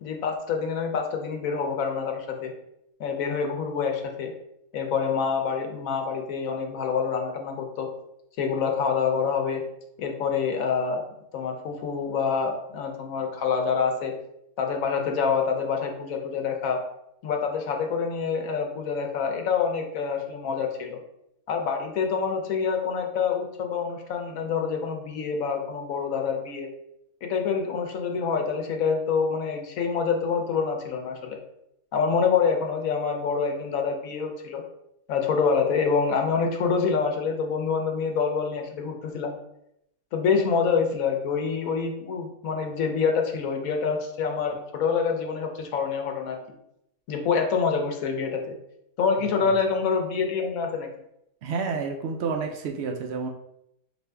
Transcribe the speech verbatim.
যে পাঁচটা দিনের আমি পাঁচটা দিনই বের হবো কারো না কারোর সাথে, আহ, বের হয়ে ঘুরবো একসাথে। এরপরে মা বাড়ি মা বাড়িতে অনেক ভালো ভালো রান্না টান্না করতো, সেগুলো খাওয়া দাওয়া করা হবে। এরপরে আহ তোমার ফুফু বা আহ, তোমার খালা যারা আছে তাদের বাসাতে যাওয়া, তাদের বাসায় পূজা টুজা দেখা বা তাদের সাথে করে নিয়ে আহ, পূজা দেখা, এটাও অনেক আহ, আসলে মজার ছিল। আর বাড়িতে তোমার হচ্ছে গিয়া কোনো একটা উৎসব বা অনুষ্ঠান, ধরো যে কোনো বিয়ে বা কোনো বড় দাদার বিয়ে, এই টাইপের অনুষ্ঠান যদি হয় তাহলে সেটা তো মানে সেই মজার তো কোনো তুলনা ছিল না আসলে। আমার মনে পড়ে এখনো যে আমার বড় একজন দাদার বিয়ে হচ্ছিল আহ, ছোটবেলাতে, এবং আমি অনেক ছোট ছিলাম আসলে, তো বন্ধু বান্ধব নিয়ে দল বল নিয়ে একসাথে ঘুরতেছিলাম। তো বেশ মজা হয়েছিল আর কি ওই ওই উ- মানে যে বিয়েটা ছিল, ওই বিয়েটা হচ্ছে আমার ছোটবেলাকার জীবনে সবচেয়ে স্মরণীয় ঘটনা আর কি, যে প- এত মজা করছে ওই বিয়েটাতে। তোমার কি আচ্ছা ছোটবেলায় আচ্ছা। এরকম কারো বিয়ে টিয়ে মনে আছে নাকি? হ্যাঁ, এরকম তো অনেক স্মৃতি আছে। যেমন